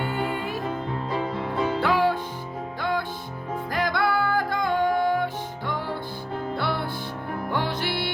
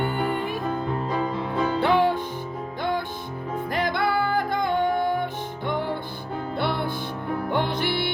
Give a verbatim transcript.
Dość, dość, z nieba dość, dość, dość, Boży.